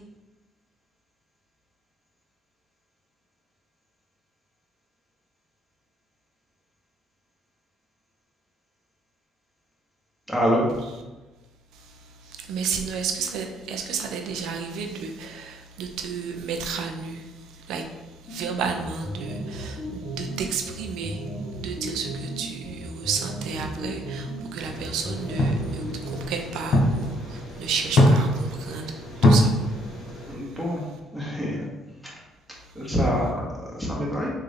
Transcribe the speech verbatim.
Allô? Mais sinon, est-ce que ça, est-ce que ça t'est déjà arrivé de, de te mettre à nu, like, verbalement, de, de t'exprimer, de dire ce que tu ressentais après, pour que la personne ne, ne te comprenne pas, ne cherche pas à comprendre tout ça? Bon, ça, ça m'est arrivé.